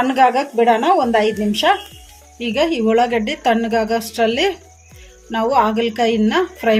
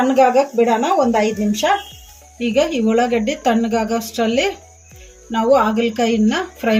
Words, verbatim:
ತಣ್ಣಗಾಗಕ್ಕೆ ಬಿಡೋಣ ಒಂದು ಐದು ನಿಮಿಷ. ಈಗ ಈ ಉಳ್ಳಾಗಡ್ಡಿ ತಣ್ಣಗಾಗೋಷ್ಟರಲ್ಲಿ ನಾವು ಹಾಗಲಕಾಯಿನ ಫ್ರೈ